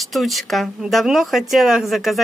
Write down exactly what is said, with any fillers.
штучка. Давно хотела заказать